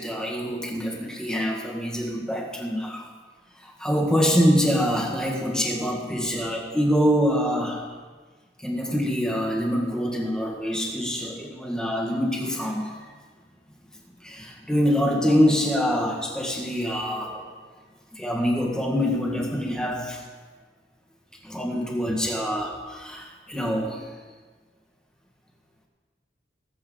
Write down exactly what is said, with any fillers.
uh, ego can definitely have a major impact on uh, how a person's uh, life would shape up. Because uh, ego uh, can definitely uh, limit growth in a lot of ways, because it will uh, limit you from doing a lot of things, uh, especially uh, if you have an ego problem, it will definitely have a problem towards uh, you know